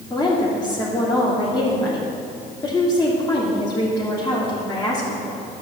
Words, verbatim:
Philanthropists have won all by giving money, but who saved Quiney has reaped immortality by asking for it.